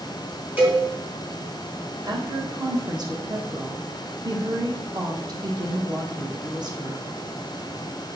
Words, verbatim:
After a conference with Petrov, he hurried off to begin walking in his room.